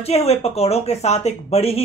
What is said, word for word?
बचे हुए पकौड़ों के साथ एक बड़ी ही